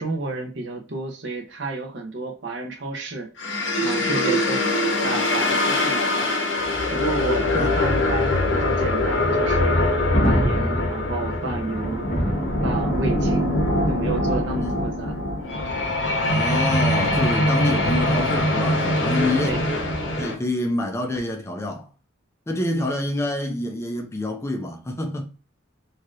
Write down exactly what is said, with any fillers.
中国人比较多，所以它有很多华人超市，啊，并且说啊华人超市的话，不过我做饭的话比较简单，就是把盐油，把我放油，把味精，就没有做的那么复杂。哦，就是当地有中国超市是吧？当地也对。也可以买到这些调料。那这些调料应该也也也比较贵吧？